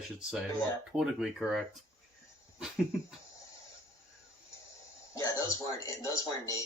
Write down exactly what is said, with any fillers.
I should say, yeah. More politically correct. Yeah, those weren't those weren't